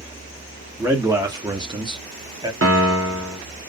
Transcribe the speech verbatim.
red glass, for instance, at